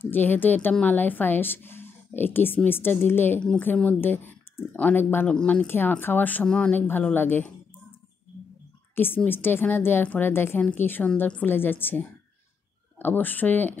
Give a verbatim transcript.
যেহেতু এটা মালাই পায়েস, এই কিশমিশটা দিলে মুখের মধ্যে অনেক ভালো, মানে খাওয়ার সময় অনেক ভালো লাগে। কিশমিশটা এখানে দেওয়ার পরে দেখেন কি সুন্দর ফুলে যাচ্ছে। অবশ্যই